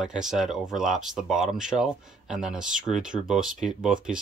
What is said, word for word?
like I said, overlaps the bottom shell and then is screwed through both both pieces